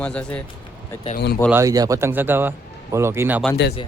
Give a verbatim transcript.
મજા છે અત્યારે હું બોલો આવી જાય પતંગ ચગાવવા. બોલો કીના બાંધે છે.